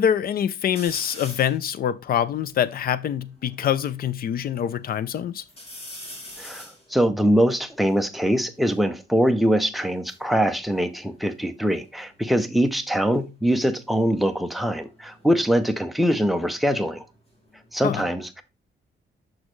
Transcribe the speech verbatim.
there any famous events or problems that happened because of confusion over time zones? So the most famous case is when four U S trains crashed in eighteen fifty-three because each town used its own local time, which led to confusion over scheduling. Oh, Sometimes